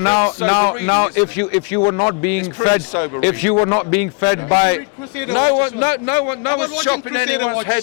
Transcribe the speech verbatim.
Now, now, now, if you if you were not being fed, if you were not being fed by, no one, no, no one, no one's chopping anyone's head